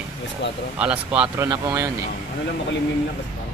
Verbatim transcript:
alas kwatro. alas kwatro na po ngayon eh. Ano lang, makalimlim lang.